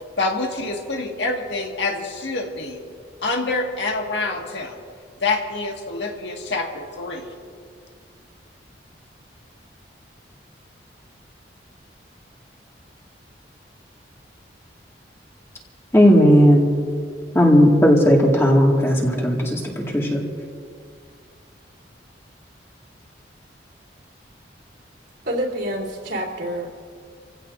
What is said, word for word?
by which he is putting everything as it should be, under and around him. That is Philippians chapter three. Amen. Um, for the sake of time, I'll pass my turn to Sister Patricia. Philippians chapter